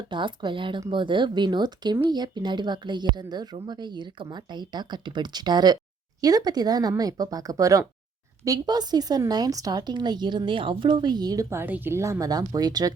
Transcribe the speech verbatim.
Task விளையாடும்போது வினோத் கெமியை பின்னாடி வாக்கில் இருந்து ரொம்பவே இறுக்கமாக டைட்டாக கட்டி பிடிச்சிட்டாரு. இதை பற்றி தான் நம்ம இப்போ பார்க்க போகிறோம். பிக் பாஸ் சீசன் நைன் ஸ்டார்டிங்கில் இருந்தே அவ்வளோவே ஈடுபாடு இல்லாமல் தான் போயிட்டுருக்கு.